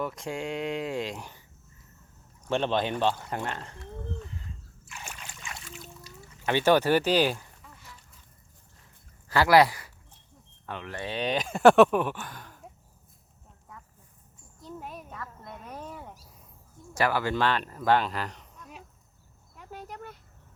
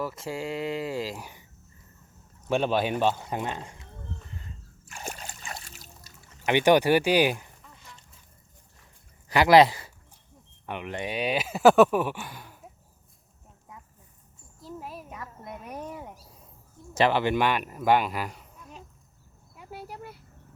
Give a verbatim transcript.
โอเคเบิร์ดเราบอกเห็นบอกทางหน้าอาวิโต้ถือที่ฮักเลยเอาเลยจับเลยแม่เลยจับเอาเป็นม่านบ้างฮะจับเลยจับเลย